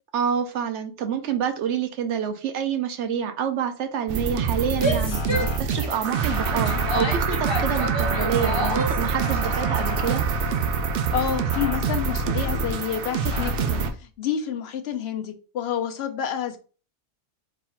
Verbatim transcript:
آه فعلًا، طب ممكن بقى تقولي لي كده لو في أي مشاريع أو بعثات علمية حاليًا يعني بتستكشف أعماق البحار أو في خطط كده مستقبلية لمناطق ما حدش دخلها قبل كده؟ آه، في مثلًا مشاريع زي بعثة نيبتون دي في المحيط الهندي، وغواصات بقى